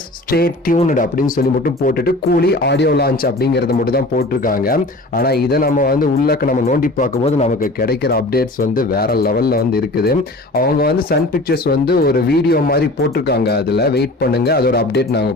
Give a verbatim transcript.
Stay tuned அப்படின்னு சொல்லி மட்டும் போட்டுட்டு கூலி ஆடியோ லான்ச் அப்படிங்கறத மட்டும் தான் போட்டிருக்காங்க. ஆனா இதை நம்ம வந்து உள்ளக்க நம்ம நோண்டி பார்க்கும்போது நமக்கு கிடைக்கிற அப்டேட்ஸ் வந்து வேற லெவல்ல வந்து இருக்குது. அவங்க வந்து சன் பிக்சர்ஸ் வந்து ஒரு வீடியோ மாதிரி போட்டிருக்காங்க, அதுல வெயிட் பண்ணுங்க, அதோட அப்டேட் நாங்க